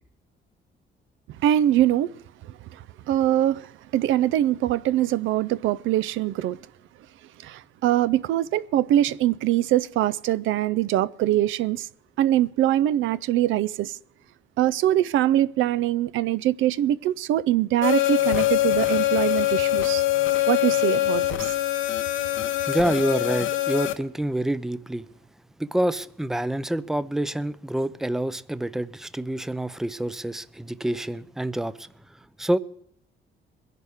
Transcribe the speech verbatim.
And you know, uh, the another important is about the population growth. Uh, because when population increases faster than the job creations, unemployment naturally rises. Uh, so the family planning and education become so indirectly connected to the employment issues. What do you say about this? Yeah, you are right. You are thinking very deeply. Because balanced population growth allows a better distribution of resources, education, and jobs. So,